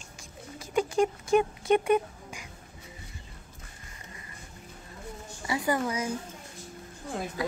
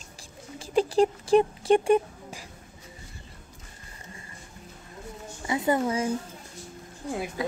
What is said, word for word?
Cute, cute, cute, cute. Asa man?